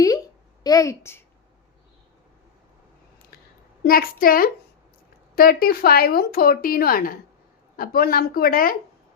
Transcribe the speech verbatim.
eight. Next thirty ഫൈവും ഫോർട്ടീനും ആണ്. അപ്പോൾ നമുക്കിവിടെ